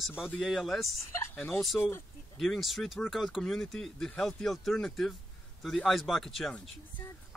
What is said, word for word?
about the A L S and also giving street workout community the healthy alternative to the Ice Bucket Challenge.